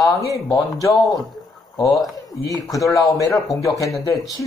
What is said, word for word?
왕이 먼저 어, 이 그돌라오메를 공격했는데